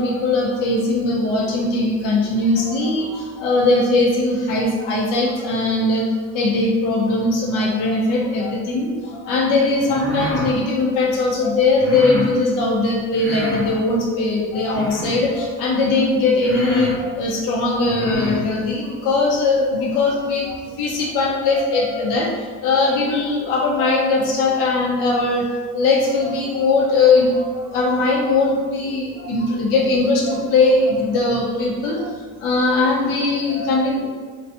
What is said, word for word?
People are facing by watching T V continuously. Uh, they're facing high eyesight and uh, headache problems, migraine effect, everything. And there is sometimes negative impacts also there. They reduces the outdoor play, like they won't play, play outside, and they didn't get any uh, strong uh, healthy because uh, because we if we sit one place at that uh, we will our mind gets stuck and our legs will be more uh, our mind won't be int- get interest to play with the people uh, and we continue